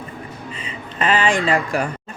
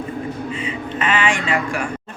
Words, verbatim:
Ay, nako.